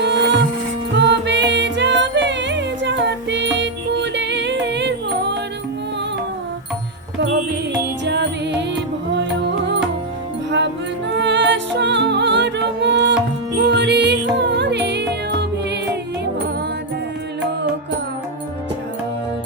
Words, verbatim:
কবে যাবে জাতি কুলের মর্ম, কবে যাবে ভয় ভাবনা শরম, হরি হরি অভিমান লোকাচার,